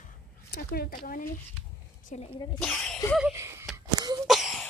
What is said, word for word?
Aku letak ke mana nih? Saya lihat juga sih.